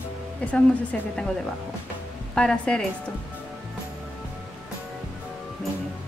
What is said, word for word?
esa musecilla que tengo debajo. Para hacer esto, miren,